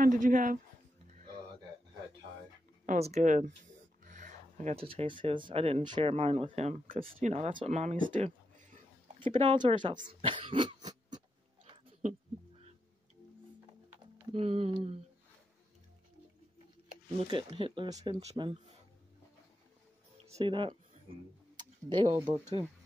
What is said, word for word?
Did you have? Oh, I got I had Thai. That was good. I got to taste his. I didn't share mine with him because, you know, that's what mommies do. Keep it all to ourselves. mm. Look at Hitler's Henchman. See that? Mm. Big old book, too.